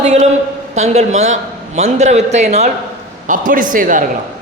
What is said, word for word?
தங்கள் மன மந்திர வித்தையினால் அப்படி செய்தார்களாம்.